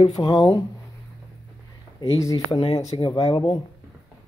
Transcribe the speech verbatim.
Beautiful home, easy financing available.